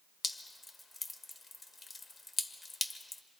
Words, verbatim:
(no speech)